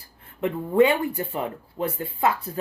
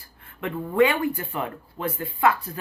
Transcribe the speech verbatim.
But where we differed was the fact that